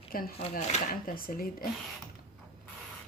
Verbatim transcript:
kan xoogaa gacanta saliid ah